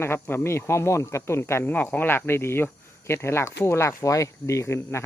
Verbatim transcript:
นะครับกับมีฮอร์โมนกระตุ้นการงอกของรากได้ดีอยู่เฮ็ดให้รากฟูรากฝอยดีขึ้นนะครับ